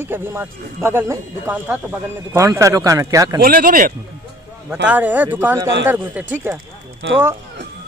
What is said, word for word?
We mart बगल में दुकान था, तो बगल में दुकान कौन सा दुकान है, क्या बोले दो ना यार, बता रहे हैं दुकान के अंदर घुसे, ठीक है। तो